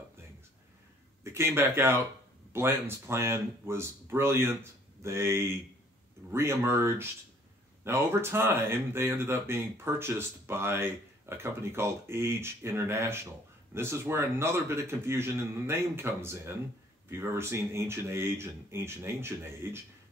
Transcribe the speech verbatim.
things. They came back out. Blanton's plan was brilliant. They reemerged. Now, over time, they ended up being purchased by a company called Age International. And this is where another bit of confusion in the name comes in. If you've ever seen Ancient Age and Ancient Ancient Age,